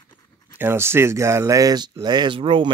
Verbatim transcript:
And I see this guy last last row, man.